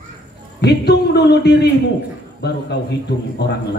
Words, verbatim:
Hitung dulu dirimu, baru kau hitung orang lain.